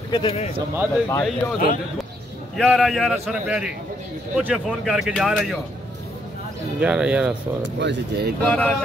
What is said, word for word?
यार यार सौ रुपया जी मुझे फोन करके जा रही हो यार यार सौ रुपया